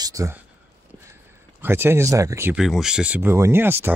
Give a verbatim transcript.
Хотя не знаю, какие преимущества, если бы его не оставили.